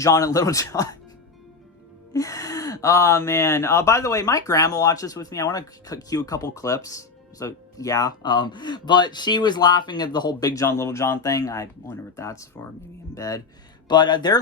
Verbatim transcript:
John and Little John. Oh, man. Uh, by the way, my grandma watched this with me. I want to cue a couple clips. So, yeah. Um, but she was laughing at the whole Big John, Little John thing. I wonder what that's for. Maybe in bed. But uh, they're